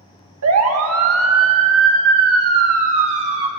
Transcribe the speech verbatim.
(no speech)